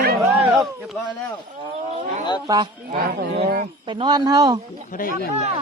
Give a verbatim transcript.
เรียบร้อยครับเรียบร้อยแล้วไปไปนอนเฮา